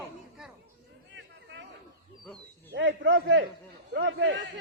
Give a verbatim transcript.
¡Ey, profe! ¡Profe!